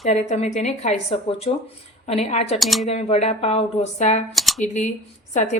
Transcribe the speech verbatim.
ત્યારે તમે તેને ખાઈ શકો છો. અને આ ચટણીને તમે વડાપાવ, ઢોસા, ઇડલી સાથે